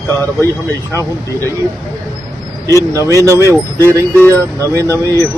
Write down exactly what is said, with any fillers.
ਕਾਰਵਾਈ ਹਮੇਸ਼ਾ ਹੁੰਦੀ ਰਹੀ। ਇਹ ਨਵੇਂ ਨਵੇਂ ਉੱਠਦੇ ਰਹਿੰਦੇ ਆ, ਨਵੇਂ ਨਵੇਂ